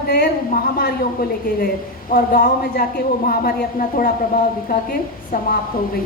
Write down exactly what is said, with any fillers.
गए, महामारियों को लेके गए और गांव में जाके वो महामारी अपना थोड़ा प्रभाव दिखा के समाप्त हो गई।